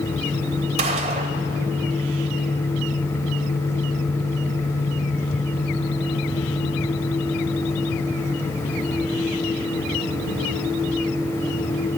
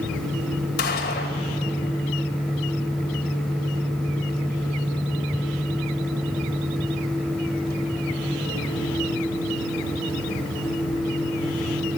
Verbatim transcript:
(no speech)